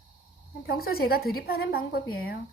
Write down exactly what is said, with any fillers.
평소 제가 드립하는 방법이에요.